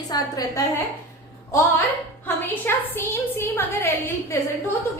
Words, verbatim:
साथ रहता है और हमेशा सेम सेम अगर एलील प्रेजेंट हो तो